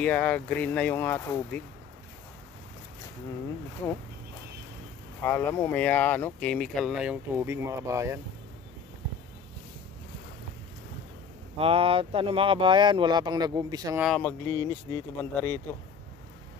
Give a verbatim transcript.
Uh, green na yung uh, tubig. Hmm, oh. Alam mo may uh, ano, chemical na yung tubig mga kabayan. At ano mga kabayan, wala pang nag-umpisa nga maglinis dito banda rito.